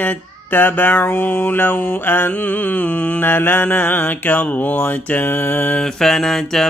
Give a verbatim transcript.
اتبعوا لو أن لنا كرة فنتبع